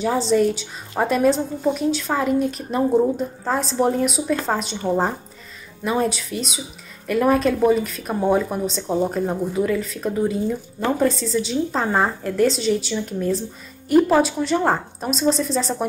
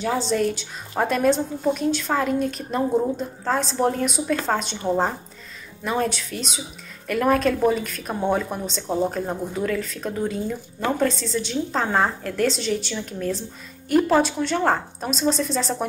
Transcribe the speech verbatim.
de azeite, ou até mesmo com um pouquinho de farinha que não gruda, tá? Esse bolinho é super fácil de enrolar, não é difícil. Ele não é aquele bolinho que fica mole quando você coloca ele na gordura, ele fica durinho, não precisa de empanar, é desse jeitinho aqui mesmo, e pode congelar. Então, se você fizer essa quantidade